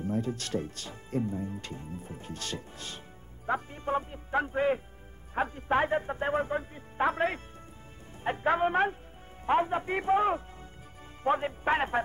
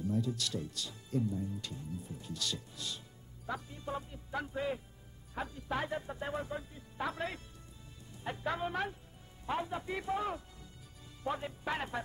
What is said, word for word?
United States in nineteen fifty-six. The people of this country have decided that they were going to establish a government of the people for the benefit